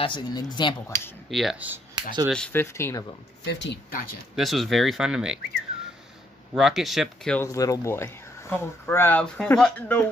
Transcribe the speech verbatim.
That's an example question. Yes. Gotcha. So there's fifteen of them. fifteen. Gotcha. This was very fun to make. Rocket ship kills little boy. Oh, crap. What in the